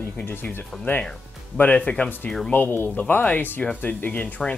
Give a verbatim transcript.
You can just use it from there. But if it comes to your mobile device, you have to, again, transfer